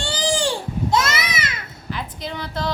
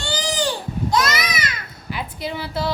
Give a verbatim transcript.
আজকের মতো